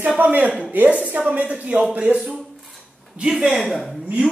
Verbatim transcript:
Escapamento. Esse escapamento aqui é o preço de venda, mil